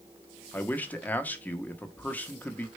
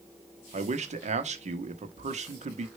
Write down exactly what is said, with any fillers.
I wish to ask you if a person could be